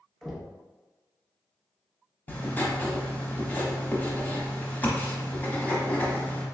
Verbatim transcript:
(no speech)